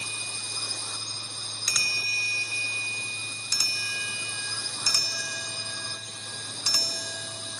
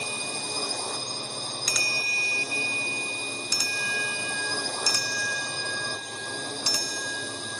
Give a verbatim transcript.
(no speech)